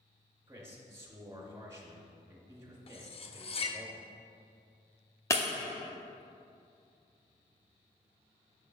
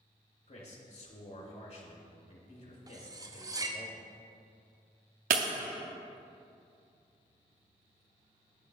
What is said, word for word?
Chris swore harshly and beat her fist against the wall.